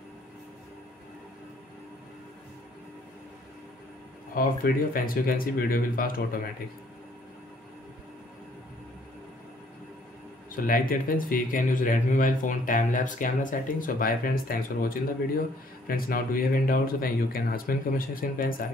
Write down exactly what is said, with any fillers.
Off video, friends, you can see video will fast automatic. So like that, friends, we can use Redmi mobile phone time-lapse camera settings. So bye friends, thanks for watching the video. Friends, now do you have any doubts, then you can ask me in comment section, friends.